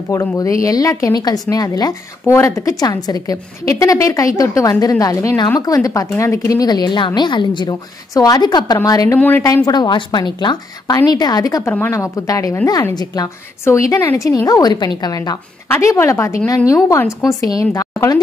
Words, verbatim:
போடும்போது எல்லா கெமிக்கல்ஸுமே அதில் போகிறதுக்கு சான்ஸ் இருக்குது. எத்தனை பேர் கை தொட்டு வந்திருந்தாலுமே நமக்கு வந்து பார்த்தீங்கன்னா அந்த கிருமிகள் எல்லாமே அழிஞ்சிடும். ஸோ அதுக்கப்புறமா ரெண்டு மூணு டைம் கூட வாஷ் பண்ணிக்கலாம். பண்ணிவிட்டு அதுக்கப்புறமா நம்ம புத்தாடை வந்து அணிஞ்சிக்கலாம். ஸோ இதை நினச்சி நீங்கள் ஒரி பண்ணிக்க வேண்டாம். அதே போல் பார்த்தீங்கன்னா நியூ பார்ன்ஸ்க்கும் சேம் தான். குழந்தை